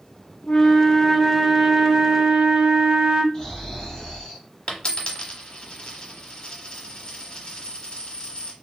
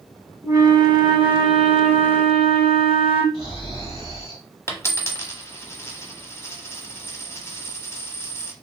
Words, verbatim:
(no speech)